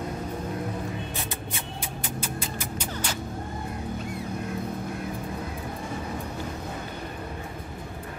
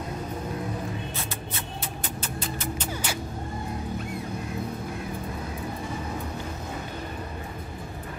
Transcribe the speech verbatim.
(no speech)